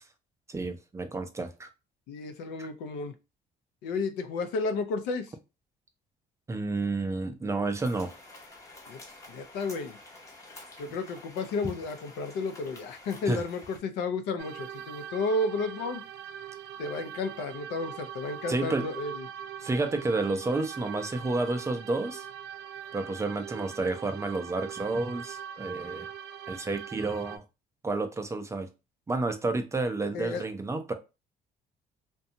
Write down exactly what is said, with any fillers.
Sí, me consta. Sí, es algo muy común. Y oye, ¿te jugaste el Armored Core seis? Mm, no, eso no. Neta, güey. Yo creo que ocupas ir a, a comprártelo, pero ya. El Armored Core seis te va a gustar mucho. Si te gustó Bloodborne, te va a encantar. No te va a gustar, te va a encantar. Sí, pero el... fíjate que de los Souls nomás he jugado esos dos. Pero posiblemente me gustaría jugarme los Dark Souls, eh, el Sekiro. ¿Cuál otro Souls hay? Bueno, está ahorita el Elden eh, Ring, ¿no? Pero...